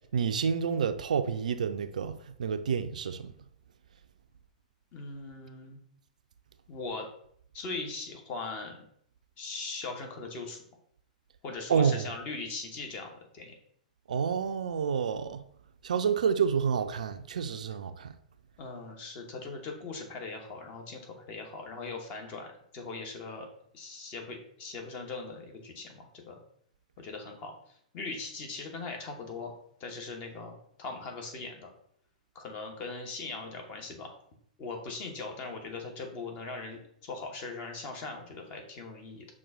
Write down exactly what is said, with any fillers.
你心中的 top 一的那个那个电影是什么呢？嗯，我最喜欢《肖申克的救赎》，或者说是哦像《绿里奇迹》这样的电影。哦，《肖申克的救赎》很好看，确实是很好看。嗯，是，他就是这故事拍的也好，然后镜头拍的也好，然后也有反转，最后也是个邪不邪不胜正的一个剧情嘛，这个我觉得很好。绿里奇迹其实跟他也差不多，但是是那个汤姆汉克斯演的，可能跟信仰有点关系吧。我不信教，但是我觉得他这部能让人做好事，让人向善，我觉得还挺有意义的。